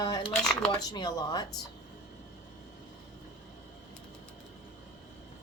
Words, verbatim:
uh, unless you watch me a lot.